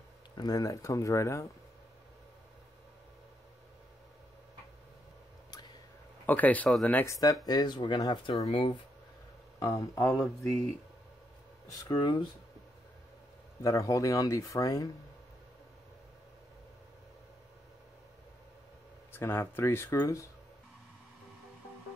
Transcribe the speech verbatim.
And then that comes right out. Okay, so the next step is we're going to have to remove um, all of the screws that are holding on the frame. It's going to have three screws.